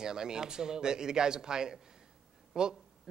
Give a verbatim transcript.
him. I mean, Absolutely. The, the guy's a pioneer. Well,